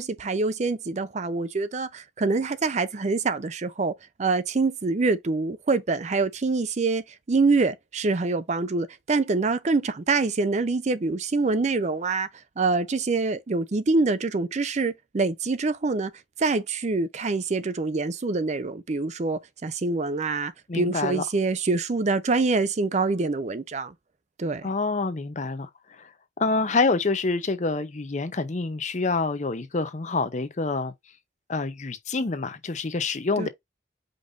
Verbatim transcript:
排优先级的话，我觉得可能还在孩子很小的时候，呃，亲子阅读绘本，还有听一些音乐是很有帮助的。但等到更长大一些，能理解比如新闻内容啊，呃，这些有一定的这种知识累积之后呢，再去看一些这种严肃的内容，比如说像新闻啊，比如说一些学术的专业性高一点的文章。对。哦，明白了。嗯，还有就是这个语言肯定需要有一个很好的一个呃语境的嘛，就是一个使用的